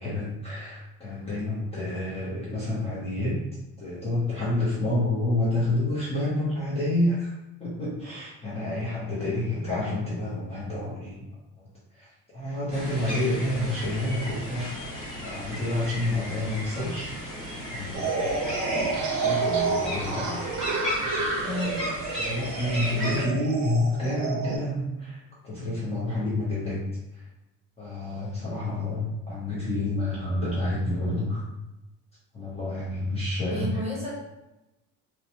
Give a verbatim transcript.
كانت كانت دايما ت- مثلا العاديات ت- تقعد تحلف ماما وهو ما تاخدوش منه العادية. يعني أي حد تاني، أنت عارف أنت بقى أمهات بقى وإيه، تعالى يقعد هات العادية دي أنا شايلها لك وبتاع. آه، أنت بقى عشان العادية ما نزلش، أنت تاخد العادية بتاعتك. آه، نروح نعمل بيبي وبتاع وكده. كنت أصرف إن أروح أجيب مجلات. فبصراحة عمتي ما دلعتني برضه. سبحان الله، يعني مش هي كويسة.